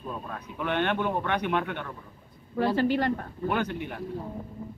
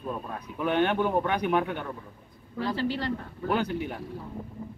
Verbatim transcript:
Operasi. Kalau yang belum operasi Marvel kan operasi. Bulan sembilan Pak. Bulan sembilan.